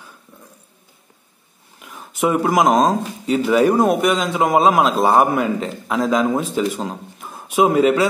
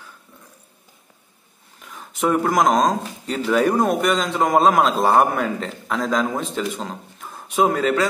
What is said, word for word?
So ఇప్పుడు మనం ఈ డ్రైవ్ను ఉపయోగించడం వల్ల మనకు లాభం ఏంటి అనే దాని గురించి తెలుసుకుందాం. సో మీరు ఎప్పుడైనా